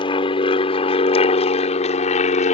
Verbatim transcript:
(no speech)